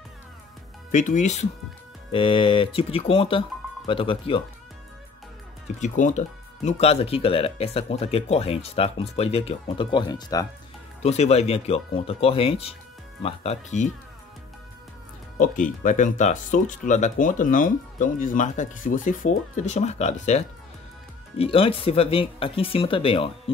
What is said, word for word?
Feito isso, é, tipo de conta, vai tocar aqui, ó. Tipo de conta. No caso aqui, galera, essa conta aqui é corrente, tá? Como você pode ver aqui, ó, conta corrente, tá? Então você vai vir aqui, ó, conta corrente, marcar aqui. Ok, vai perguntar, sou titular da conta? Não, então desmarca aqui. Se você for, você deixa marcado, certo? E antes você vai vir aqui em cima também, ó.